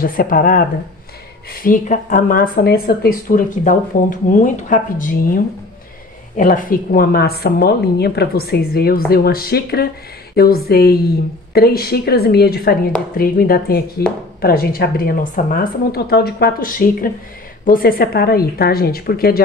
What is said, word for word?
separada, fica a massa nessa textura que dá o ponto muito rapidinho. Ela fica uma massa molinha para vocês verem. Eu usei uma xícara, eu usei três xícaras e meia de farinha de trigo, ainda tem aqui pra gente abrir a nossa massa, num total de quatro xícaras. Você separa aí, tá, gente? Porque é de